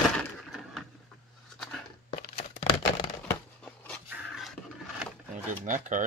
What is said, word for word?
I'm gonna give him that card.